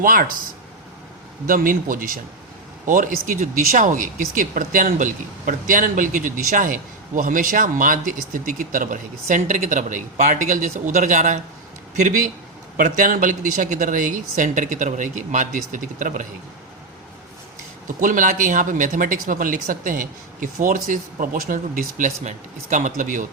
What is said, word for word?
Towards the main position, और इसकी जो दिशा होगी किसकी, प्रत्यानयन बल की, प्रत्यानयन बल की जो दिशा है वो हमेशा माध्य स्थिति की तरफ रहेगी, सेंटर की तरफ रहेगी। पार्टिकल जैसे उधर जा रहा है फिर भी प्रत्यानयन बल की दिशा किधर रहेगी, सेंटर की तरफ रहेगी, माध्य स्थिति की तरफ रहेगी। तो कुल मिला के यहाँ पे मैथमेटिक्स में अपन लिख सकते हैं कि force is proportional to displacement. इसका मतलब ये होता है